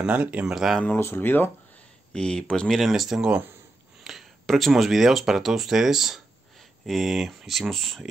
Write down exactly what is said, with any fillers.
canal, en verdad no los olvido. Y pues miren, les tengo próximos videos para todos ustedes. Eh, hicimos